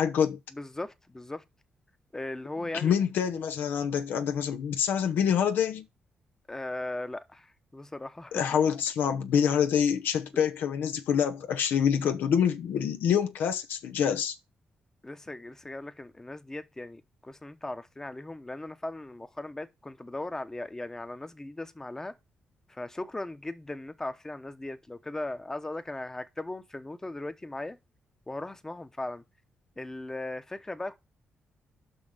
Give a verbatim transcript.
جود. بالظبط بالظبط. اللي هو يعني مين تاني مثلا عندك عندك مثلا بتسمع مثلا بيلي هوليداي؟ آه لا بصراحة. حاول تسمع بيلي هوليداي، تشيت بيكر، والناس دي كلها اكشلي ريلي جود، ودول اليوم كلاسيكس في الجاز. لسه لسه جايب لك الناس ديت، يعني كويس ان انت عرفتني عليهم، لان انا فعلا مؤخرا بقيت كنت بدور على يعني على ناس جديده اسمع لها، فشكرا جدا ان انت عرفتني على الناس ديت. لو كده عايز اقول لك انا هكتبهم في نوتة دلوقتي معايا وهروح اسمعهم فعلا. الفكره بقى